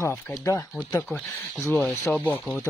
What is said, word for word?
Хавкать, да? Вот такая злая собака. Вот